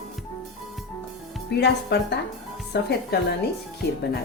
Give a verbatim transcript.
પીળાશ પડતા સફેદ કલરની જ ખીર બનાવી.